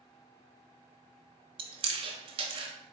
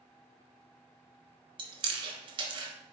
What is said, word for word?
(no speech)